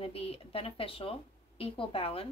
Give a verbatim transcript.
going to be beneficial, equal balance,